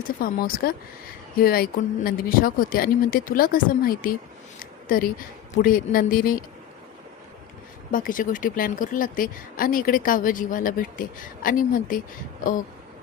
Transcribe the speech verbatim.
Form house का? हे ऐकून नंदिनी शॉक होते आणि म्हणते तुला कसं माहिती? तरी पुढे नंदिनी बाकीच्या गोष्टी प्लॅन करू लागते आणि इकडे काव्य जीवाला भेटते आणि म्हणते